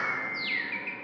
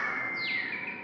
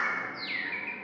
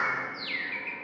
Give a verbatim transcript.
(no speech)